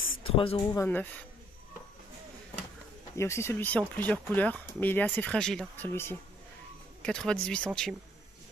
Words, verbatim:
trois euros vingt-neuf. Il y a aussi celui-ci en plusieurs couleurs, mais il est assez fragile, celui-ci. quatre-vingt-dix-huit centimes.